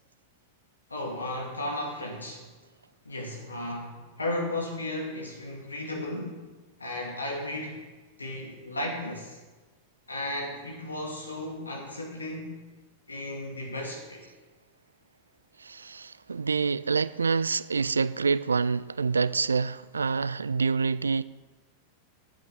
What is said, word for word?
Oh, uh, Ghana French. Yes, uh, her atmosphere is incredible, and I read The Likeness, and it was so unsettling in the best way. The likeness is a great one. That's a, uh, duality